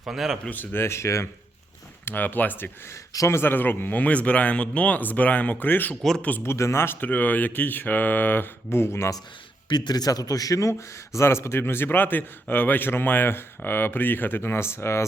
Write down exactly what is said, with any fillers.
Фанера, плюс іде ще пластик. Що ми зараз робимо? Ми збираємо дно, збираємо кришу, корпус буде наш, який е, був у нас під тридцяту товщину. Зараз потрібно зібрати. Вечором має е, приїхати до нас е,